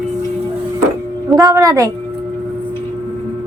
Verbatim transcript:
Ang gawa na de.